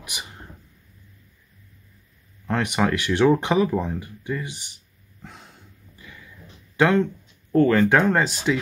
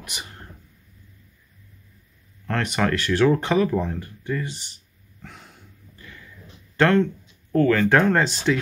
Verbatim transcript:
eyesight issues or colourblind. There's don't oh and don't let Steve